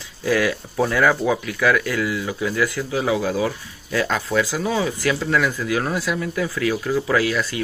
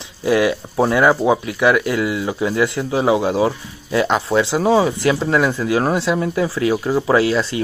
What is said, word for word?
eh, poner a, o aplicar el, lo que vendría siendo el ahogador eh, a fuerza, no, siempre en el encendido, no necesariamente en frío, creo que por ahí así